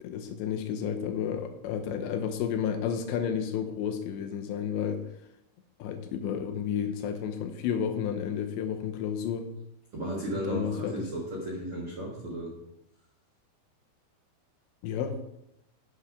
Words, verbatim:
das hat er nicht gesagt, aber er hat halt einfach so gemeint, also es kann ja nicht so groß gewesen sein, weil halt über irgendwie einen Zeitraum von vier Wochen, am Ende vier Wochen Klausur. Aber hat sie dann auch, hat sie es auch tatsächlich dann geschafft, oder? Ja,